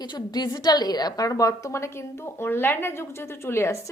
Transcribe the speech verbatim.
কিছু ডিজিটাল এরা, কারণ বর্তমানে কিন্তু অনলাইনের যুগ যেহেতু চলে আসছে